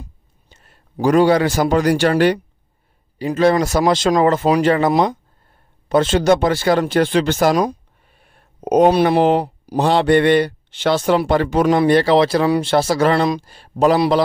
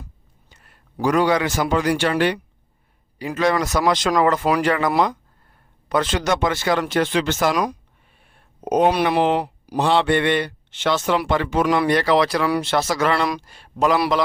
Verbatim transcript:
గురువు గారిని సంప్రదించండి. ఇంట్లో ఏమైనా సమస్య ఉన్నా కూడా ఫోన్ చేయండి అమ్మా. పరిశుద్ధ పరిష్కారం చేసి చూపిస్తాను. ఓం నమో మహాభేవే. శాస్త్రం పరిపూర్ణం, ఏకవచనం, శాస్త్రగ్రహణం, బలం బలం.